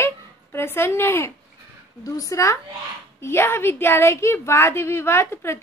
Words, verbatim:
प्रसन्न है। दूसरा, यह विद्यालय की वाद विवाद